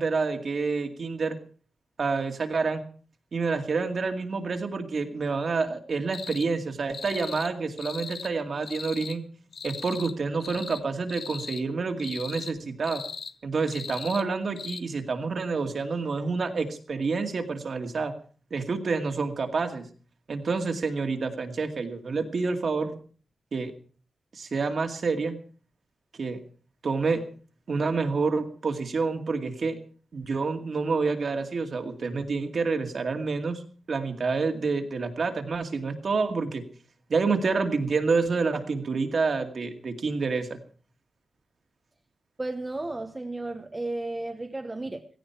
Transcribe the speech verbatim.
era de qué kinder uh, sacaran y me las quiero vender al mismo precio porque me van a, es la experiencia, o sea, esta llamada, que solamente esta llamada tiene origen, es porque ustedes no fueron capaces de conseguirme lo que yo necesitaba. Entonces, si estamos hablando aquí y si estamos renegociando, no es una experiencia personalizada, es que ustedes no son capaces. Entonces, señorita Francesca, yo, yo le pido el favor que sea más seria, que tome una mejor posición, porque es que yo no me voy a quedar así, o sea, ustedes me tienen que regresar al menos la mitad de, de, de la plata, es más, si no es todo, porque ya yo me estoy arrepintiendo de eso de las pinturitas de, de kinder esa. Pues no, señor eh, Ricardo, mire,